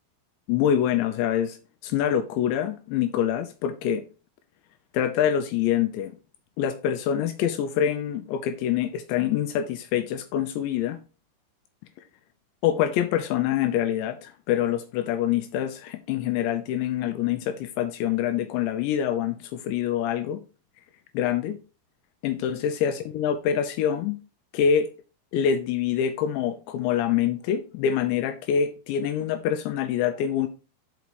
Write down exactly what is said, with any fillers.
Muy buena, o sea, es, es una locura, Nicolás, porque trata de lo siguiente. Las personas que sufren o que tienen, están insatisfechas con su vida, o cualquier persona en realidad, pero los protagonistas en general tienen alguna insatisfacción grande con la vida o han sufrido algo grande, entonces se hace una operación que les divide como, como la mente, de manera que tienen una personalidad en un